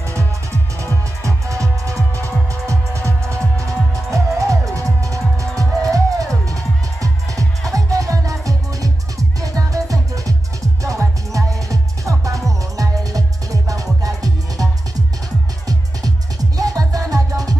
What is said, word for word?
(no speech)